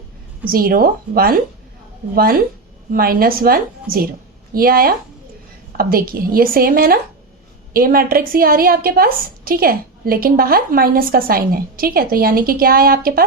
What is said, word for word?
Zero one one minus one zero, ये आया। अब देखिए ये सेम है ना, ए मैट्रिक्स ही आ रही है आपके पास, ठीक है, लेकिन बाहर माइनस का साइन है, ठीक है। तो यानी कि क्या आया आपके पास